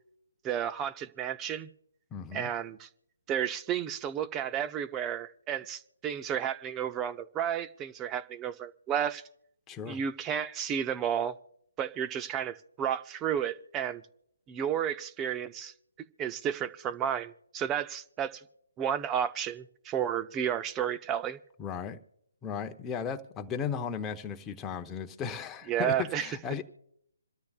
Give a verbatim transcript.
the Haunted Mansion, mm-hmm. and there's things to look at everywhere, and things are happening over on the right, things are happening over on the left. Sure. You can't see them all, but you're just kind of brought through it, and your experience is different from mine. So that's that's one option for V R storytelling. Right. Right. Yeah, that I've been in the Haunted Mansion a few times, and it's yeah. it's,